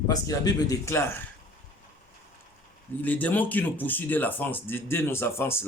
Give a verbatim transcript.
Parce que la Bible déclare, les démons qui nous poursuivent dès l'enfance, dès nos enfances,